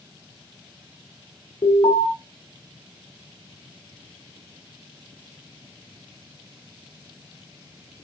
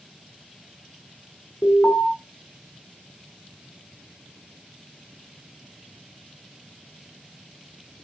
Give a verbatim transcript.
(no speech)